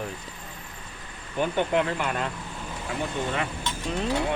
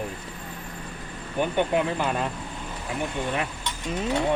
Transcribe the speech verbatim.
ฝนตกก็ไม่มานะทั้งหมดดูนะ